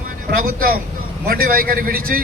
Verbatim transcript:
ప్రభుత్వం మొండి వైఖరి విడిచి